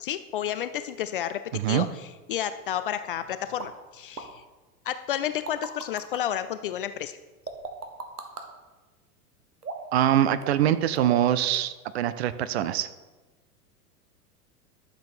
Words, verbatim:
¿sí? Obviamente sin que sea repetitivo uh-huh. y adaptado para cada plataforma. Actualmente, ¿cuántas personas colaboran contigo en la empresa? Um, actualmente somos apenas tres personas.